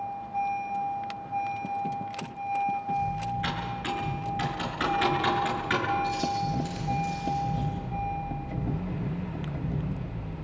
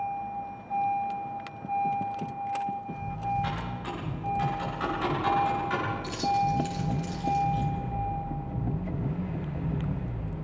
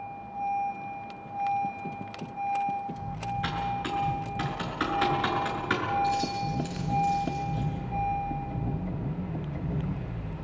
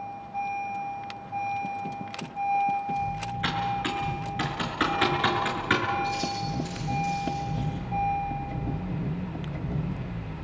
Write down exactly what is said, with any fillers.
(no speech)